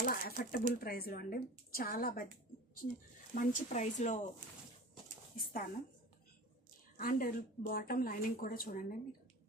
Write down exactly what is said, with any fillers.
చాలా అఫోర్డబుల్ ప్రైస్లో అండి, చాలా మంచి ప్రైస్లో ఇస్తాను. అండ్ బాటమ్ లైనింగ్ కూడా చూడండి,